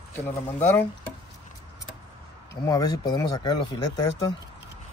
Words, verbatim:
que nos la mandaron. Vamos a ver si podemos sacar los filetes a esta.